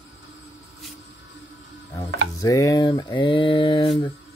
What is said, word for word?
Alakazam and